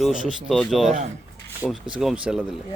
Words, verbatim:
সুস্থ জ্বর কমছে কমছে আল্লাহ দিলে।